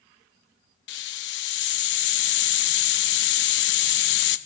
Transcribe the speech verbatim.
(no speech)